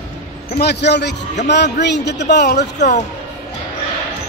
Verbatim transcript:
Come on, Celtics. Come on, Green. Get the ball. Let's go.